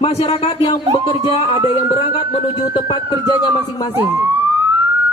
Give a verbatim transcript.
Masyarakat yang bekerja ada yang berangkat menuju tempat kerjanya masing-masing.